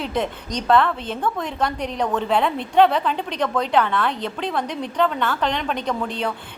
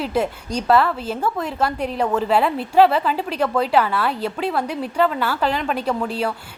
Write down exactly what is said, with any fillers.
இப்போ அவ எங்கே போயிருக்கான்னு தெரியல. ஒரு வேளை மித்ராவை கண்டுபிடிக்க போயிட்டானா எப்படி வந்து மித்ராவை நான் கல்யாணம் பண்ணிக்க முடியும்?